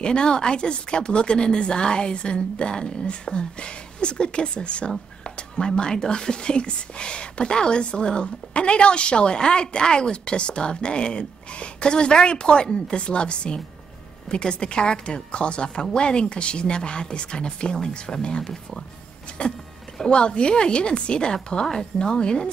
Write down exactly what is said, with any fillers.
You know, I just kept looking in his eyes, and uh, it, was, uh, it was a good kisser, so took my mind off of things. But that was a little, and they don't show it. I, I was pissed off, because it was very important, this love scene, because the character calls off her wedding because she's never had these kind of feelings for a man before. Well, yeah, you didn't see that part. No, you didn't